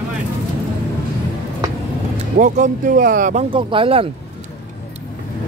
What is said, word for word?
Welcome to uh, Bangkok, Thailand.